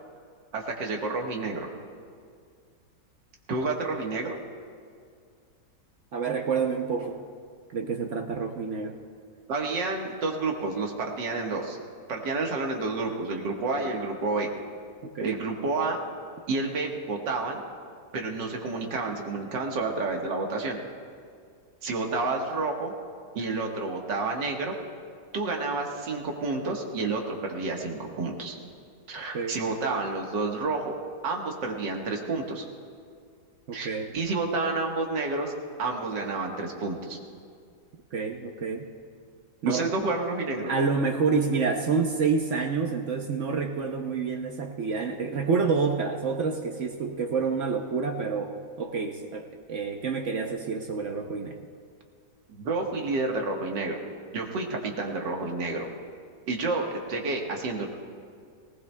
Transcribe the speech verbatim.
hasta que llegó Rojinegro. ¿Tú jugaste Rojinegro? A ver, recuérdame un poco de qué se trata Rojo y Negro. Habían dos grupos, los partían en dos. Partían el salón en dos grupos, el grupo A y el grupo B. Okay. El grupo A y el B votaban, pero no se comunicaban, se comunicaban solo a través de la votación. Si votabas rojo y el otro votaba negro, tú ganabas cinco puntos y el otro perdía cinco puntos. Okay. Si votaban los dos rojo, ambos perdían tres puntos. Okay. Y si votaban ambos negros, ambos ganaban tres puntos. Ok, ok. No, ¿ustedes no jugaron rojo y negro? A lo mejor, y mira, son seis años, entonces no recuerdo muy bien esa actividad. Recuerdo otras, otras que sí que fueron una locura, pero ok, eh, ¿qué me querías decir sobre rojo y negro? Yo fui líder de rojo y negro, yo fui capitán de rojo y negro, y yo llegué haciendo